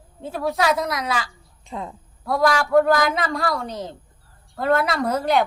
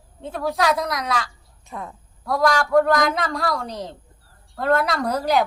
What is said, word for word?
มีแต่ผู้ชายทั้งนั้นล่ะค่ะเพราะว่าเพิ่นว่าน้ำเฮานี่เพิ่นว่าน้ำเฮิงแล้ว